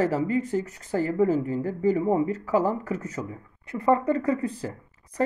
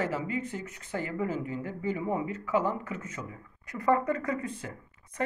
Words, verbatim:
sayıdan büyük sayı küçük sayıya bölündüğünde bölüm on bir kalan kırk üç oluyor. Şimdi farkları kırk üç ise